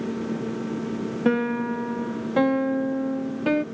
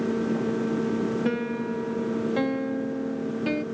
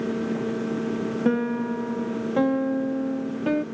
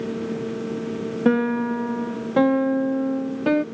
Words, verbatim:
(no speech)